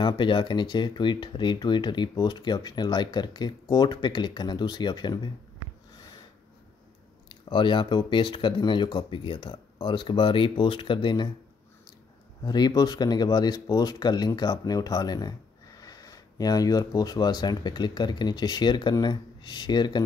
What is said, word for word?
यहाँ पे जाके नीचे ट्वीट, रीट्वीट, रीपोस्ट की ऑप्शन है, लाइक करके कोट पे क्लिक करना है दूसरी ऑप्शन पे, और यहाँ पे वो पेस्ट कर देना है जो कॉपी किया था, और उसके बाद रीपोस्ट कर देना है। रीपोस्ट करने के बाद इस पोस्ट का लिंक आपने उठा लेना है, यहाँ यूर पोस्ट वाज सेंट पे क्लिक करके नीचे शेयर करना है। शेयर करने